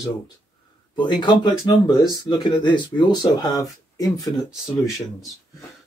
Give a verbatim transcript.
result. But in complex numbers, looking at this, we also have infinite solutions.